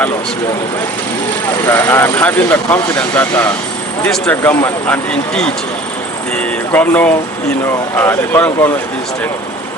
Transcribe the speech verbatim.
Uh, I'm having the confidence that uh, district government and indeed the governor, you know, uh, the current governor of this state